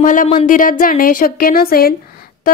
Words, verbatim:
मला मंदिरात जाणे शक्य नसेल